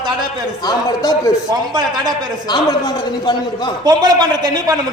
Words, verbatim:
தடை பெருசு, ஆம்பளை தான் பெருசு, பொம்பளை தடை பெருசு. ஆம்பளை பண்றது நீ பண்ண முடியுமா? பொம்பளை பண்றதை நீ பண்ண முடியும்.